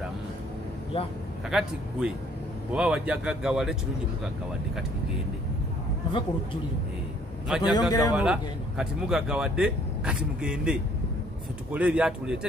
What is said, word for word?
ya kakati gwe bwa wajagaga wale kirungi mugagawadde kati mugende ave ku lujjuliro eh mwajagaga wala kati mugagawadde kati mugende fe tukole ebyatulete